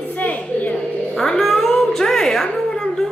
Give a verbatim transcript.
Say, yeah. I know, Jay. I know what I'm doing.